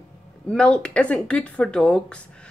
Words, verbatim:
milk isn't good for dogs,